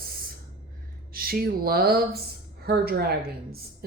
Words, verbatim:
She loves her dragons.